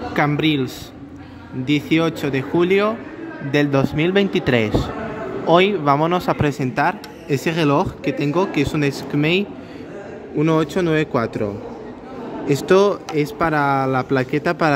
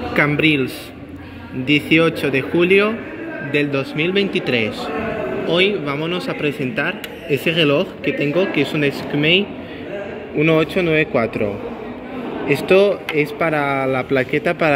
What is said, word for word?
Cambrils, dieciocho de julio del dos mil veintitrés. Hoy vámonos a presentar ese reloj que tengo, que es un Skmei uno ocho nueve cuatro. Esto es para la plaqueta para